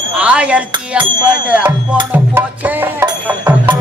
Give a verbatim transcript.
ஆயிரத்தி ஐம்பது அப்போன்னு போச்சு.